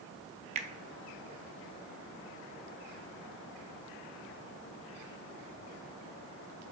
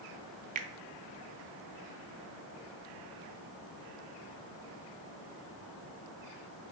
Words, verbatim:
(no speech)